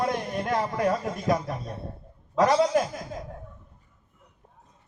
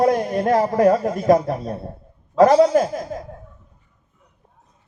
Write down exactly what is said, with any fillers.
એને આપણે હક અધિકાર ગણીએ, બરાબર ને?